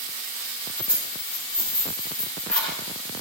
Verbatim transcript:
(no speech)